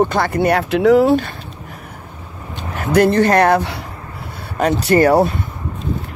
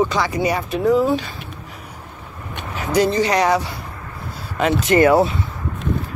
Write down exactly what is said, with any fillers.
o'clock in the afternoon. Then you have until